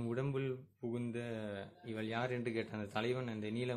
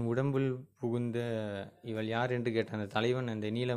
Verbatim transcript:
உடம்புள் புகுந்த இவள் யார் என்று கேட்டான். அந்த தலைவன் அந்த நீல